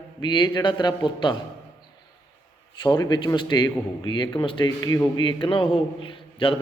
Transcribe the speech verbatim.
ਵੀ ਇਹ ਜਿਹੜਾ ਤੇਰਾ ਪੁੱਤ ਆ ਸੌਰੀ ਵਿੱਚ ਮਿਸਟੇਕ ਹੋ ਗਈ, ਇੱਕ ਮਿਸਟੇਕ ਕੀ ਹੋ ਗਈ, ਇੱਕ ਨਾ ਉਹ ਜਦ